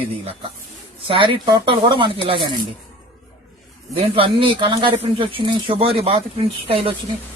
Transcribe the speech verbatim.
ఇది లెక్క శారీ టోటల్ కూడా మనకి ఇలాగేనండి. దీంట్లో అన్ని కలంకారీ ప్రింట్స్ వచ్చినాయి, షుబోరి బాత్ ప్రింట్ స్టైల్ వచ్చినాయి.